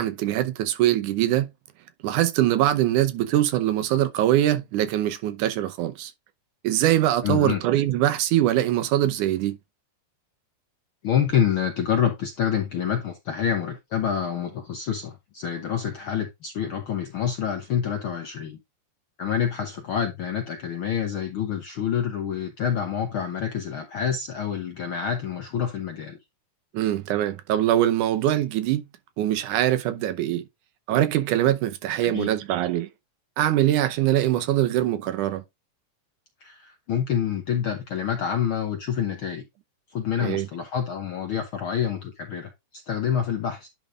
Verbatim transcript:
عن اتجاهات التسويق الجديدة، لاحظت إن بعض الناس بتوصل لمصادر قوية لكن مش منتشرة خالص. إزاي بقى أطور اهم. طريقة بحثي وألاقي مصادر زي دي؟ ممكن تجرّب تستخدم كلمات مفتاحية مركبة ومتخصصة زي دراسة حالة تسويق رقمي في مصر ألفين وتلاتة وعشرين. كمان ابحث في قواعد بيانات أكاديمية زي جوجل شولر وتابع مواقع مراكز الأبحاث أو الجامعات المشهورة في المجال. إمم، تمام. طب لو الموضوع الجديد ومش عارف أبدأ بإيه، أو أركب كلمات مفتاحية جميل. مناسبة عليه، أعمل إيه عشان ألاقي مصادر غير مكررة؟ ممكن تبدأ بكلمات عامة وتشوف النتائج. خد منها ماشي. مصطلحات أو مواضيع فرعية متكررة استخدمها في البحث.